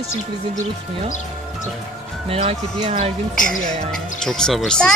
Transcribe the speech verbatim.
Çünkü bizi durutmuyor. Çok merak ediyor, her gün soruyor yani. Çok sabırsız.